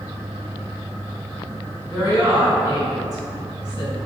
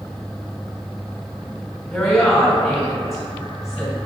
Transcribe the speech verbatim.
Here we are, Agent, said